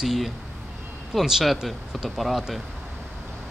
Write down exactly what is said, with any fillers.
планшети, фотоапарати.